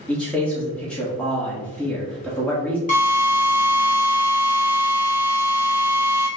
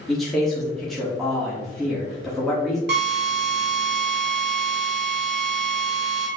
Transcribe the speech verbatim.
Each face was the picture of awe and fear, but for what reason?